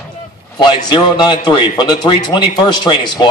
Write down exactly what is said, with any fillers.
Flight zero nine three from the three twenty-first Training Squad.